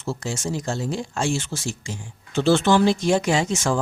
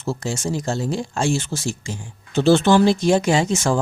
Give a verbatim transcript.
को कैसे निकालेंगे, आइए इसको सीखते हैं। तो दोस्तों हमने किया क्या है कि सवाल